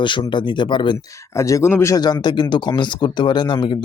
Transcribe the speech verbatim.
সাজেশনটা নিতে পারবেন। আর যে কোনো বিষয় জানতে কিন্তু কমেন্টস করতে পারেন, আমি কিন্তু